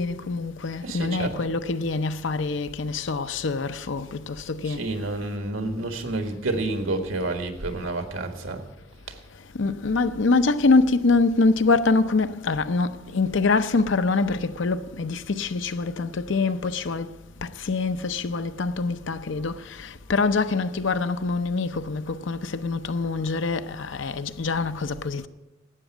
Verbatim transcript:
comunque sì, non certo. È quello che viene a fare, che ne so, surf o piuttosto che... Sì, non, non, non sono il gringo che va lì per una vacanza. Ma, ma già che non ti, non, non ti guardano come... Allora, no, integrarsi è un parolone perché quello è difficile, ci vuole tanto tempo, ci vuole pazienza, ci vuole tanta umiltà, credo. Però già che non ti guardano come un nemico, come qualcuno che sei venuto a mungere, è già una cosa positiva.